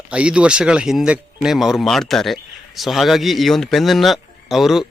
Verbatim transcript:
ಐದು ವರ್ಷಗಳ ಹಿಂದೆನೇ ಅವರು ಮಾಡ್ತಾರೆ. ಸೊ ಹಾಗಾಗಿ ಈ ಒಂದು ಪೆನ್ನನ್ನು ಅವರು